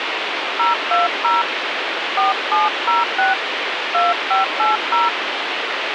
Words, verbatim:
(no speech)